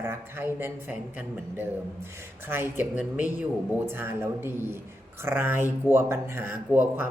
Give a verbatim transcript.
รักใคร่แน่นแฟ้นกันเหมือนเดิมใครเก็บเงินไม่อยู่บูชาแล้วดีใครกลัวปัญหากลัวความ